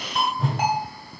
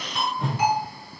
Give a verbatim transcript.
(no speech)